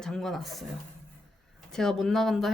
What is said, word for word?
잠궈놨어요. 제가 못 나간다